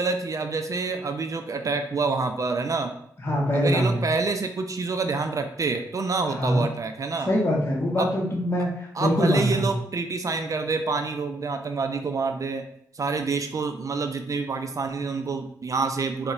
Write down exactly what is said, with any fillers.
गलत ही है। अब जैसे अभी जो अटैक हुआ वहां पर है ना, हाँ अगर ये पहलगाम लोग में। पहले से कुछ चीजों का ध्यान रखते तो ना होता वो हाँ अटैक, है ना। सही बात है, वो बात अब तो, तो मैं अब बिल्कुल भले ये मानता हूँ। लोग ट्रीटी साइन कर दे, पानी रोक दे, आतंकवादी को मार दे, सारे देश को मतलब जितने भी पाकिस्तानी थे उनको यहाँ से पूरा